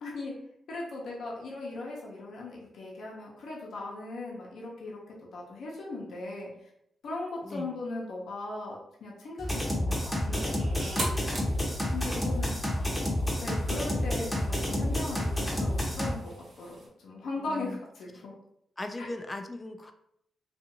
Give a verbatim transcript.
아니 그래도 내가 이러이러해서 이러이러한데 이렇게 얘기하면 "그래도 나는 막 이렇게 이렇게 또 나도 해 주는데 그런 것 네. 정도는 너가 그냥 챙겨 주면 되는 거 아니?" 네 그럴 때 제가 좀 설명하기가 잘 못하는 것 같더라고요 좀 황당해 가지고. 아직은 아직은 그